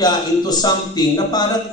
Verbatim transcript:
into something na parang